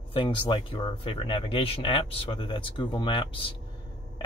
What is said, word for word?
things like your favorite navigation apps, whether that's Google Maps,